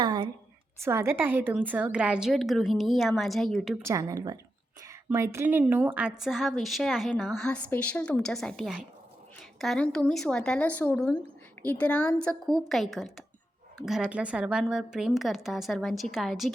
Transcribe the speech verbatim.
स्वागत आहे तुमचं ग्रॅज्युएट गृहिणी या माझ्या यूट्यूब चॅनलवर। मैत्रिणींनो, आजचा हा विषय आहे ना, हा स्पेशल तुमच्यासाठी आहे, कारण तुम्ही स्वतःला सोडून इतरांचं खूप काही करता, घरातल्या सर्वांवर प्रेम करता, सर्वांची काळजी